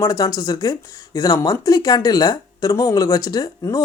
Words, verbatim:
Chances இருக்குது. இதை நான் மந்த்லி கேண்டிலில் திரும்ப உங்களுக்கு வச்சுட்டு இன்னும்